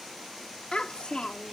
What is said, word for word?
Uptown.